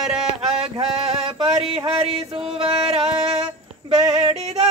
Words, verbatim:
अघ परिहरि सुवर बेडिद